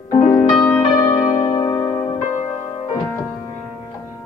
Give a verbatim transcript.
(no speech)